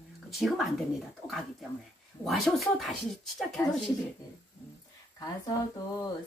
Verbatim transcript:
지금 안 됩니다. 또 가기 때문에. 와셔서 다시 시작해서 십 일. 음. 가서도